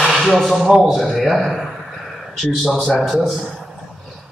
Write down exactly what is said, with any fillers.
drill some holes in here, choose some centers.